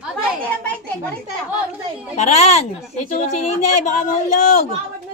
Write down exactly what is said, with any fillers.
Parang, ito si Ninay, baka mahulog.